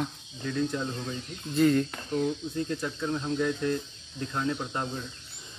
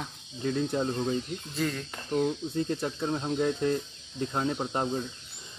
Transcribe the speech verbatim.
Bleeding चालू हो गई थी जी जी। तो उसी के चक्कर में हम गए थे दिखाने प्रतापगढ़